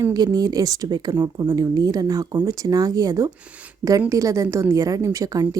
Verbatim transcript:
ನಿಮಗೆ ನೀರು ಎಷ್ಟು ಬೇಕೋ ನೋಡಿಕೊಂಡು ನೀವು ನೀರನ್ನು ಹಾಕ್ಕೊಂಡು ಚೆನ್ನಾಗಿ ಅದು ಗಂಟಿಲ್ಲದಂತೆ ಒಂದು ಎರಡು ನಿಮಿಷ ಕಂಟಿ